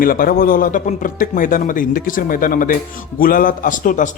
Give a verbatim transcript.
मीला पराभव झाला होता, पण प्रत्येक मैदानामध्ये हिंद केसरी मैदानामध्ये गुलालात असतोच असतो.